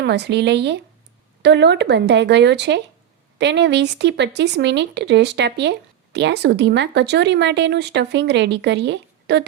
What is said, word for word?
મસળી લઈએ. તો લોટ બંધાઈ ગયો છે, તેને વીસથી પચીસ મિનિટ રેસ્ટ આપીએ. ત્યાં સુધીમાં કચોરી માટેનું સ્ટફિંગ રેડી કરીએ. તો